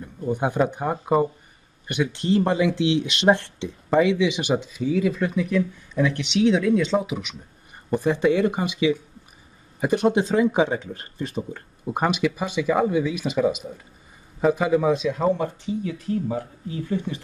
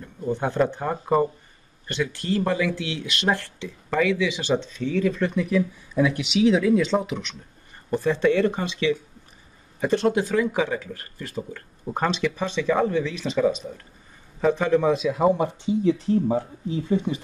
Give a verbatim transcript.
og það fyrir að taka á þessi tímalengd í svelti, bæði sem sagt fyrir flutningin en ekki síður inn í sláturhúsinu. Og þetta eru kannski, þetta er svolítið þröngar reglur fyrst okkur og kannski passa ekki alveg við íslenskar aðstæður. Það er talið um að það sé hámark tíu tímar í flutnings